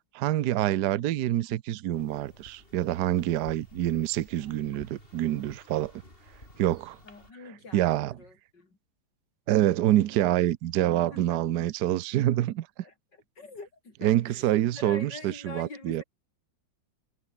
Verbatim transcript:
Hangi aylarda yirmi sekiz gün vardır? Ya da hangi ay yirmi sekiz günlüdür, gündür falan. Yok. Ee, on iki ay Ya vardır. evet, on iki ay cevabını almaya çalışıyordum. En kısa ayı sormuş da Böyle Şubat böyle diye.